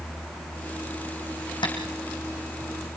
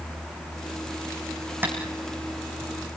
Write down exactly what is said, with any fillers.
(no speech)